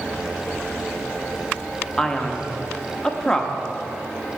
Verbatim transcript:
Ion, a prop.